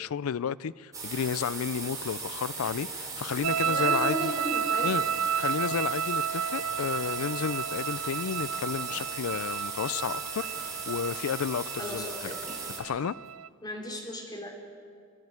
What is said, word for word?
شغل دلوقتي مديري هيزعل مني موت لو اتأخرت عليه، فخلينا كده زي العادي. امم خلينا زي العادي نتفق، آه ننزل نتقابل تاني نتكلم بشكل متوسع أكتر وفي أدلة أكتر زي ما قلت لك. اتفقنا؟ ما عنديش مشكلة.